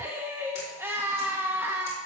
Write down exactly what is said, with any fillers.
Ah!